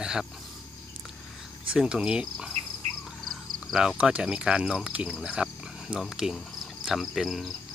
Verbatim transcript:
นะครับซึ่งตรงนี้เราก็จะมีการโน้มกิ่งนะครับโน้มกิ่งทำเป็น